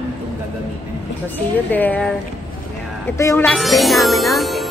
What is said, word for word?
So, see you there. Ito yung last day namin, ha?